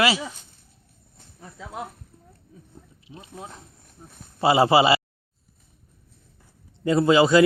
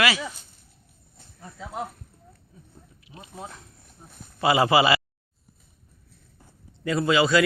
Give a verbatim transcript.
ไหมจับเอาหมดหมดพอละพอละเดี๋ยวคุณปู่เอาคืน